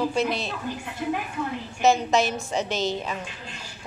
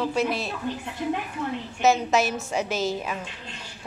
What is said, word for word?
Open eh, ten times a day ang